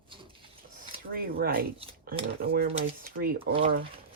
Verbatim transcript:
three right. I don't know where my three are.